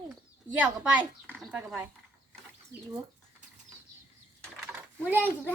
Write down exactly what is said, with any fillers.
เยี่ยวกับไปมันไปกับไปอยู่มื้อแรกสิ